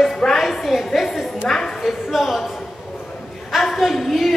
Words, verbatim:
Rising, this is not a flood. After years